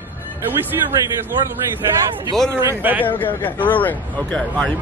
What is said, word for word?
And we see a ring, niggas. Lord of the Rings, head ass. Lord of the Rings. Okay, okay, okay. The real ring. Okay. All right.